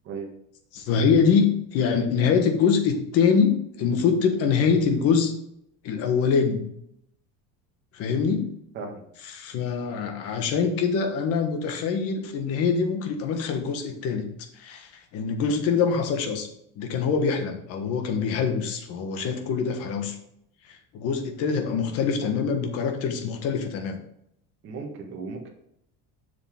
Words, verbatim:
طيب فهي دي يعني نهاية الجزء الثاني المفروض تبقى نهاية الجزء الأولاني، فاهمني؟ فاهم. فعشان كده أنا متخيل إن هي دي ممكن يبقى مدخل الجزء الثالث، إن الجزء الثاني ده ما حصلش أصلا، ده كان هو بيحلم أو هو كان بيهلوس فهو شايف كل ده في هلاوسه. الجزء الثالث هيبقى مختلف تماما بكاركترز مختلفة تماما. ممكن وممكن